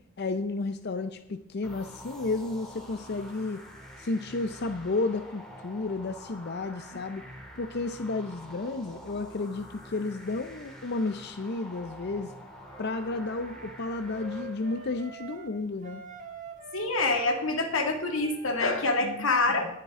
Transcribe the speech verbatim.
É, indo num restaurante pequeno, assim mesmo você consegue sentir o sabor da cultura, da cidade, sabe? Porque em cidades grandes, eu acredito que eles dão uma mexida, às vezes, para agradar o, o paladar de, de muita gente do mundo, né? Sim, é. E a comida pega turista, né? Que ela é cara